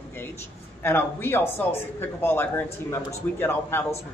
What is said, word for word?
engage. And uh, we ourselves, pickleball librarian team members, we get our paddles from